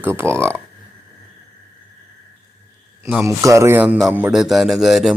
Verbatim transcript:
പോകാം. നമുക്കറിയാം നമ്മുടെ ധനകാര്യം